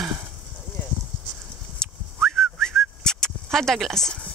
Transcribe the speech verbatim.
Halt Douglas.